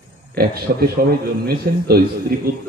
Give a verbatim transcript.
একসাথে সবাই জন্মেছেন তো, স্ত্রী পুত্র